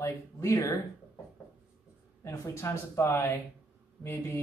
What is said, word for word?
like liter, and if we times it by maybe